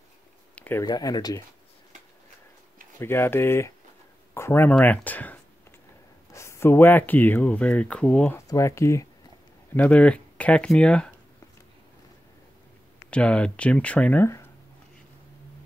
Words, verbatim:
Okay, we got Energy. We got a Cramorant. Thwackey. Ooh, very cool. Thwackey. Another Cacnea. Uh, Gym Trainer.